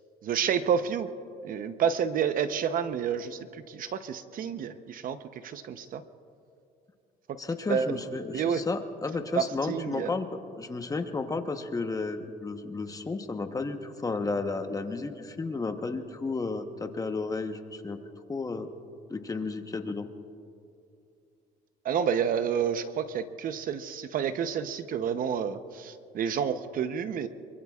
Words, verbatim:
The Shape of You, et pas celle d'Ed Sheeran, mais euh, je sais plus qui. Je crois que c'est Sting qui chante ou quelque chose comme ça. Je crois que Ça, tu vois, je me souviens. et je- ouais, Ça, ah bah tu vois, par c'est marrant que tu Sting. m'en euh, parles. Je me souviens que tu m'en parles parce que le, le, le son, ça m'a pas du tout. Enfin, la, la, la musique du film ne m'a pas du tout euh, tapé à l'oreille. Je me souviens plus trop euh, de quelle musique il y a dedans. Ah non, bah, il y a, euh, je crois qu'il y a que celle-ci, enfin, il y a que celle-ci que vraiment euh, les gens ont retenu, mais